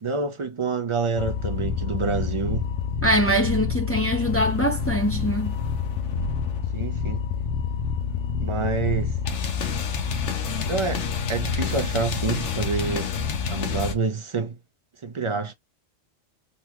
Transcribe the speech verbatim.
Não, eu fui com a galera também aqui do Brasil. Ah, imagino que tenha ajudado bastante, né? Sim, sim. Mas. Não, é, é difícil achar assim, fazer amizade, mas sempre, sempre acho.